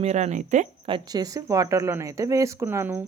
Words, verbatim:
కొత్తిమీరనైతే cut చేసి వాటర్లోనైతే వేసుకున్నాను.